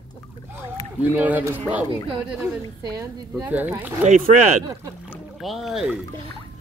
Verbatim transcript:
You don't have this problem. You coated them in sand. Did you okay. Hey, Fred. Hi.